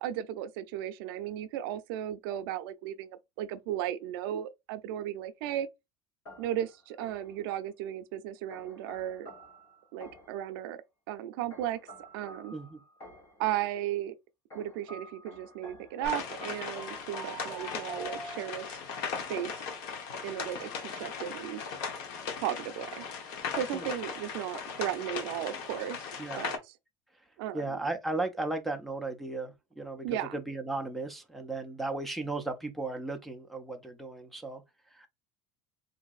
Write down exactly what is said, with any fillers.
a difficult situation. I mean, you could also go about, like, leaving a like, a polite note at the door being like, "Hey, noticed, um, your dog is doing its business around our like, around our, um, complex, um, Mhm. I would appreciate if you could just maybe pick it up and clean it up so that we can all, like, share this space in a, like, a constructive and positive way." So Mm. something just not threatening at all, of course, Yeah. but, Yeah, um I I like I like that note idea, you know, because it Yeah. could be anonymous, and then that way she knows that people are looking at what they're doing, so